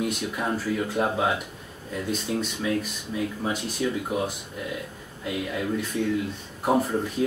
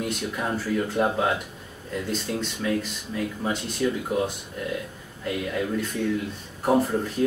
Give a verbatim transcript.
miss your country, your club, but uh, these things makes make much easier because uh, I, I really feel comfortable here.